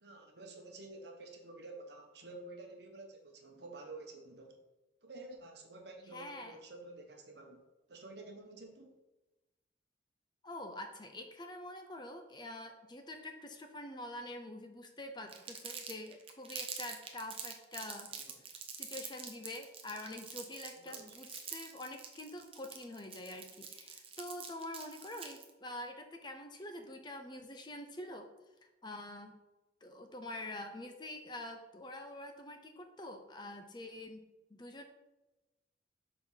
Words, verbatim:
না, আমিও শুনেছি যে তার পেস্টিং মুভিটার কথা, আসলে মুভিটা রিভিউ করার চেষ্টা করছিলাম, খুব ভালো হয়েছে কিন্তু। তবে হ্যাঁ, আহ, সময় পাইনি, তোমাকে হ্যাঁ। ভবিষ্যতে দেখে আসতে পারবো। তো স্টোরিটা কেমন হয়েছে একটু? ও আচ্ছা, এখানে মনে করো আহ, যেহেতু একটা ক্রিস্টোফার নলানের মুভি, বুঝতেই পারতেছো যে খুবই একটা টাফ একটা সিচুয়েশন দিবে, আর অনেক জটিল একটা, বুঝতে অনেক কিন্তু কঠিন হয়ে যায় আর কি। তো তোমার মনে করো এই আহ, এটাতে কেমন ছিল যে দুইটা মিউজিশিয়ান ছিল। আহ, তো তোমার মিউজিক, ওরা ওরা তোমার কি করতো, আহ, যে দুজন